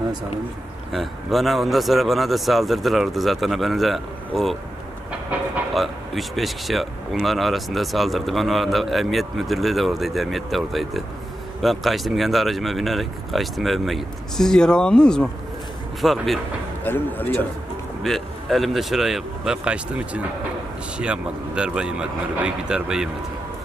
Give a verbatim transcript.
Bana saldırmış mı? He, bana ondan sonra bana da saldırdılar orada zaten. Ben de o üç beş kişi onların arasında saldırdı. Ben o anda emniyet müdürlüğü de oradaydı, emniyet de oradaydı. Ben kaçtım, kendi aracıma binerek kaçtım, evime gittim. Siz yaralandınız mı? Ufak bir elim, elim bir elimde şuraya, ben kaçtığım için şey yapmadım, darbe yemedim, öyle büyük bir darbe yemedim.